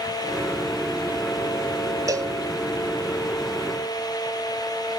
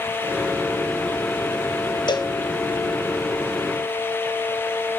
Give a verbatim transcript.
(no speech)